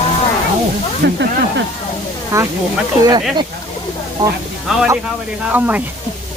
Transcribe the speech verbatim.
ฮะคืออะไรเอาสวัสดีครับสวัสดีครับเอาใหม่